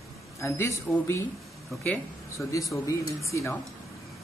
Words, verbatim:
and this O B, okay, so this O B we'll see now.